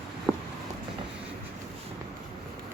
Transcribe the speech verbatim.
(no speech)